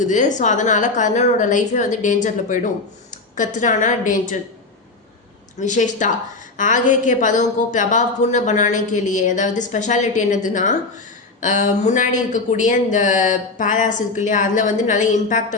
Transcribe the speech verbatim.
So அதனால் கர்ணனோட லைஃபே வந்து டேஞ்சரில் போயிடும். कतराना डेंजर. विशेषता आगे के पदों को प्रभावपूर्ण बनाने के लिए अदावदु स्पेशलिटी என்னதுன்னா முன்னாடி இருக்கக்கூடிய இந்த பாராஸ் இருக்கு இல்லையா அதில் வந்து நல்ல இம்பாக்ட்